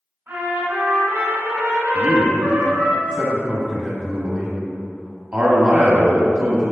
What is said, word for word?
You, said the Pope to him gloomily, are liable to